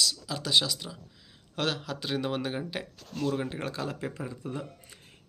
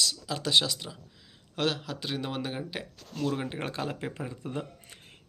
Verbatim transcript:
ಅರ್ಥಶಾಸ್ತ್ರ ಹೌದಾ. ಹತ್ತರಿಂದ ಒಂದು ಗಂಟೆ ಮೂರು ಗಂಟೆಗಳ ಕಾಲ ಪೇಪರ್ ಇರ್ತದೆ.